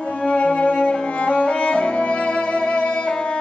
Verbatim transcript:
(no speech)